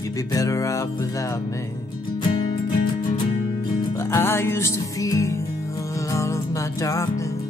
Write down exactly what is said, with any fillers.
you'd be better off without me. But I used to feel all of my darkness